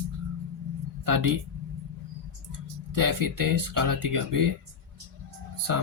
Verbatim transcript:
tadi T F I T skala tiga B